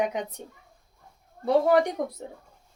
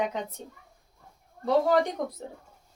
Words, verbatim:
দেখাচ্ছি, বউ হওয়াতেই খুবসুরত।